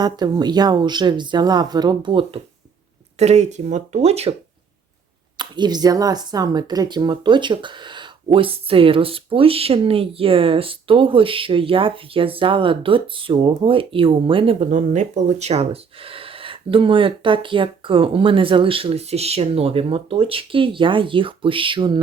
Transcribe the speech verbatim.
Я вже взяла в роботу третій моточок і взяла саме третій моточок, ось цей розпущений, з того, що я в'язала до цього, і у мене воно не вийшло. Думаю, так як у мене залишилися ще нові моточки, я їх пущу на